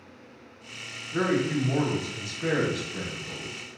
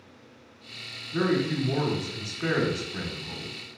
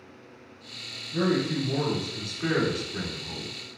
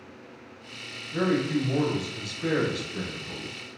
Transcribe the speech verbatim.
Very few mortals can spare this brand of hope.